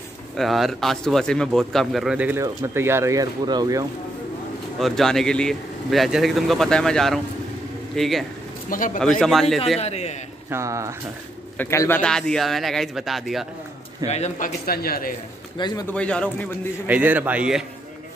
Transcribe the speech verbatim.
यार आज सुबह से मैं बहुत काम कर रहा हूँ, देख लो मैं तैयार यार पूरा हो गया हूँ और जाने के लिए। जैसे कि तुमको पता है मैं जा रहा हूँ, ठीक है, मगर अभी सामान लेते हैं। हाँ तो कल बता दिया मैंने, गाइस बता दिया। गाइस हम पाकिस्तान जा रहे हैं। गाइस मैं दुबई जा रहा हूँ अपनी बंदी से। इधर भाई है